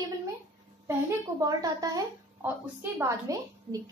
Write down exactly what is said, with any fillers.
table में पहले cobalt आता है और उसके बाद में निकल